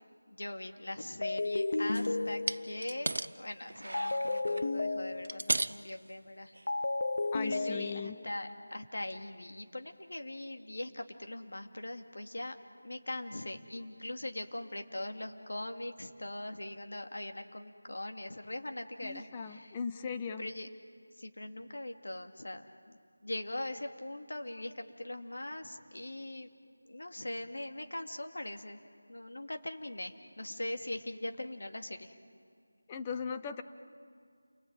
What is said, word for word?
Yo vi la serie hasta que, bueno, seguramente todo el mundo dejó de ver cuando murió Glenn, ¿verdad? Ay, Yo vi sí. hasta, hasta ahí vi. Y ponele que vi diez capítulos más, pero después ya me cansé. Incluso yo compré todos los cómics, todos así cuando había la Comic Con y eso, re fanática era. Hija, en serio. Pero yo, sí, pero nunca vi todo. O sea, llegó a ese punto, vi diez capítulos más y no sé, me, me cansó parece. No, nunca terminé. No sé si es que ya terminó la serie. Entonces no te